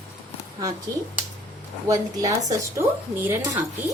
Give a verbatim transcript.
ಹಾಕಿ ಒಂದು ಗ್ಲಾಸ್ ಅಷ್ಟು ನೀರನ್ನು ಹಾಕಿ